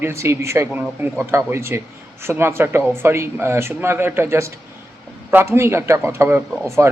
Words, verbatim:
details এই বিষয়ে কোনো রকম কথা হয়েছে, শুধুমাত্র একটা অফারই, শুধুমাত্র একটা জাস্ট প্রাথমিক একটা কথা অফার